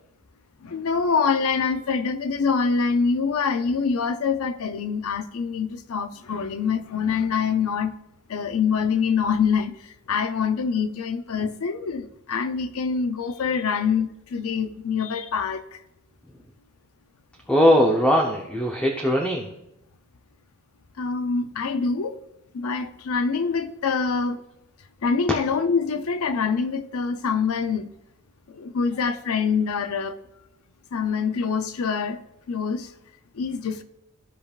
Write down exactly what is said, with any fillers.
No, online. I'm fed up with this online. You are you yourself are telling, asking me to stop scrolling my phone, and I am not uh, involving in online. I want to meet you in person, and we can go for a run to the nearby park. Oh, run! You hate running. Um, I do, but running with uh, running alone is different, and running with uh, someone who is our friend or uh, someone close to our close is different.